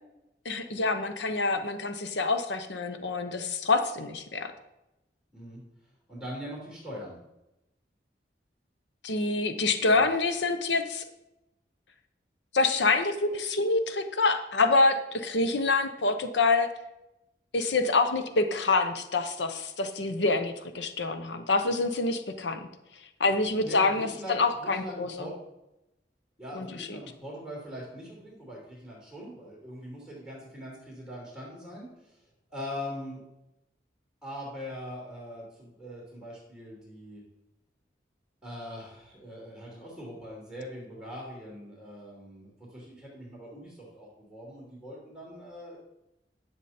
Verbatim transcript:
Ja, man kann ja man kann's sich ja ausrechnen und das ist trotzdem nicht wert. Die die Steuern, die sind jetzt wahrscheinlich 'n bisschen niedriger, aber Griechenland, Portugal ist jetzt auch nicht bekannt, dass das dass die sehr niedrige Steuern haben. Dafür sind sie nicht bekannt. Also, ich würde Ne, sagen, das ist dann Griechenland auch kein Griechenland und großer Port ja, also Griechenland Unterschied. und Portugal vielleicht nicht unbedingt, wobei Griechenland schon, weil irgendwie muss ja die ganze Finanzkrise da entstanden sein. Ähm, aber, äh, zum äh, zum Beispiel die äh, äh, halt in Osteuropa, in Serbien, Bulgarien, ähm, wo zum Beispiel ich hatte mich mal bei Ubisoft auch beworben und die wollten dann, äh